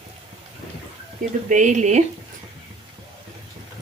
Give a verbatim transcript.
ಇದು ಬೇಯಲಿ.